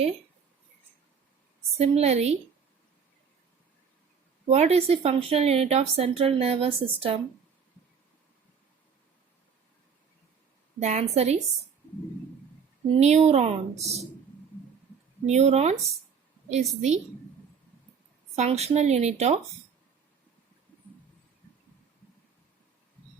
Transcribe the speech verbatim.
Okay. Similarly, what is the functional unit of central nervous system? The answer is neurons. Neurons is the functional unit of